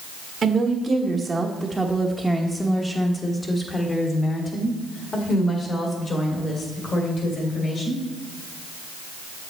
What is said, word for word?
And will you give yourself the trouble of carrying similar assurances to his creditors Meriton, of whom I shall subjoin a list according to his information?